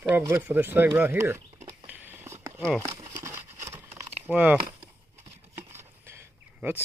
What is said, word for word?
Probably for this thing right here. Oh. Wow.